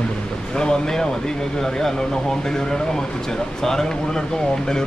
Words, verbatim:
നിങ്ങൾ വന്നേനാ മതി. നിങ്ങൾക്ക് അറിയാം, അല്ല ഹോം ഡെലിവറിയാണ് നമ്മൾ എത്തിച്ചേരാം. സാധനങ്ങൾ കൂടുതലെടുക്കും ഹോം ഡെലിവറി